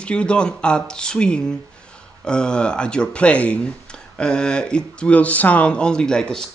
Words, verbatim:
If you don't add swing uh, at your playing, uh, it will sound only like a